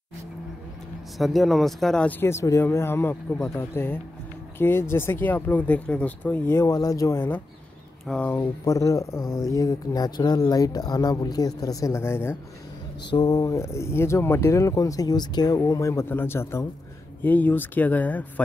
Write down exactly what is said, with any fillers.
साथियों नमस्कार। आज के इस वीडियो में हम आपको बताते हैं कि जैसे कि आप लोग देख रहे हैं दोस्तों, ये वाला जो है ना ऊपर ये नेचुरल लाइट आना बोल के इस तरह से लगाया गया। सो ये जो मटेरियल कौन से यूज़ किया है वो मैं बताना चाहता हूँ। ये यूज़ किया गया है